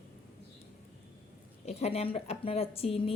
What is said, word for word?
এখানে আমরা আপনারা চিনি